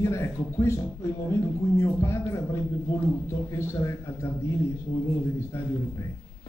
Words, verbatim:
Ecco, questo è il momento in cui mio padre avrebbe voluto essere al Tardini o in uno degli stadi europei.